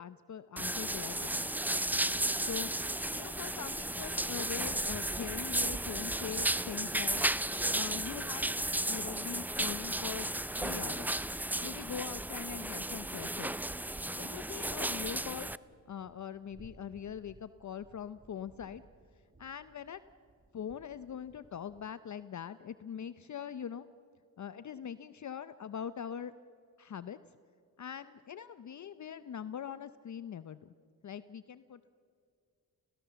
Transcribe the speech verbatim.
answer answer to this. So you know, for some people, uh, they uh, hearing you when say things like uh, you have you know been earning for six months, maybe go outside and have some fresh air. It could be a new call uh, or maybe a real wake up call from phone side. And when a phone is going to talk back like that, it makes sure you know uh, it is making sure about our habits, and in a way where number on a screen never do. Like we can put